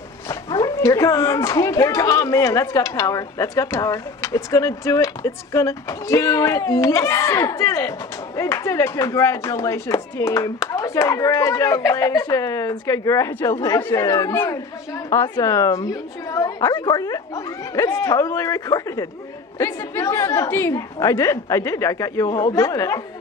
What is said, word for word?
Here comes. Here comes. Oh man, that's got power. That's got power. It's gonna do it. It's gonna do it. Yes, it did it. It did it. Congratulations, team. Congratulations. Congratulations. Awesome. I recorded it. It's totally recorded. Take the picture of the team. I did. I did. I got you a whole doing it.